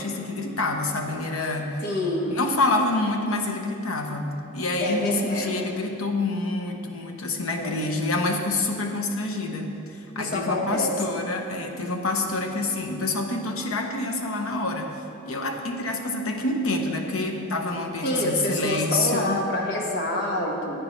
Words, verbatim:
disse que gritava, sabe? Ele era... Sim. Não falava muito, mas ele gritava. E aí, é, nesse é. dia, ele gritou muito, muito, assim, na igreja. E a mãe ficou super constrangida. Aí teve uma pastora, é, teve uma pastora que, assim, o pessoal tentou tirar a criança lá na hora. E eu, entre aspas, até que entendo, né? Porque tava num ambiente de silêncio. Para rezar.